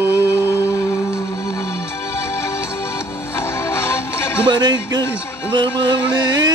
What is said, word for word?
Kemarin kali